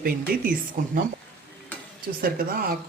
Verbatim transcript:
పెండి తీసుకుంటున్నాం. చూసారు కదా ఆకు